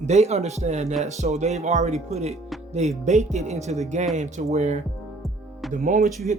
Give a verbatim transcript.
they understand that, so they've already put it, they've baked it into the game to where the moment you hit